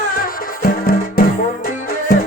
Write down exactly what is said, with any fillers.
(no speech)